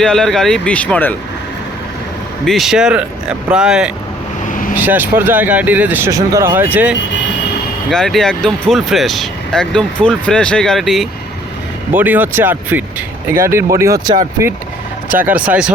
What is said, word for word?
রিয়ালের গাড়ি বিশ মডেল, বিশের প্রায় শেষ পর্যায়ে গাড়িটি রেজিস্ট্রেশন করা হয়েছে। গাড়িটি একদম ফুল ফ্রেশ, একদম ফুল ফ্রেশ। এই গাড়িটি বডি হচ্ছে আট ফিট, এই গাড়িটির বডি হচ্ছে আট ফিট, চাকার সাইজ